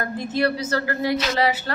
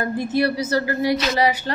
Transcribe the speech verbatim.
দ্বিতীয় এপিসোডটা নিয়ে চলে আসলাম।